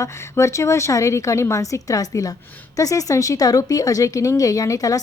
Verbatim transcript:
वरचेवर शारीरिक आणि मानसिक त्रास दिला. तसेच संशयित आरोपी अजय किनिंगे याने त्याला